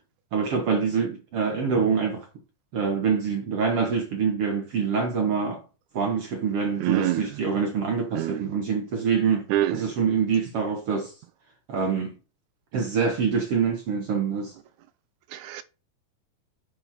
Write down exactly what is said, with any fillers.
Aber ich glaube, weil diese äh, Änderungen einfach, äh, wenn sie rein natürlich bedingt werden, viel langsamer vorangeschritten werden, sodass sich die Organismen angepasst hätten. Und ich denke, deswegen ist es schon ein Indiz darauf, dass ähm, es sehr viel durch den Menschen entstanden ist.